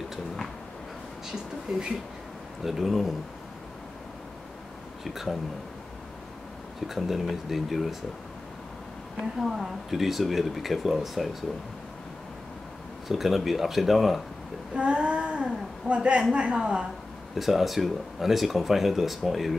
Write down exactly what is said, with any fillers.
She's too heavy. I don't know. She can't. She can't, then it's dangerous. Then how? Uh? Today, so we have to be careful outside. So so cannot be upside down. Uh. Ah, well, then at night how? Uh? That's why I ask you, unless you confine her to a small area.